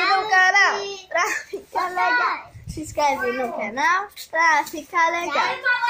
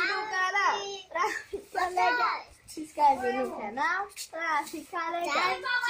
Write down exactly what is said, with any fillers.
no canal, pra ficar legal. Se inscreve no canal pra ficar legal.